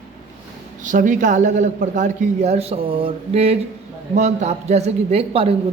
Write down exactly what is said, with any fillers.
सभी का अलग अलग प्रकार की ईयर्स और डेज मंथ आप जैसे कि देख पा रहे होंगे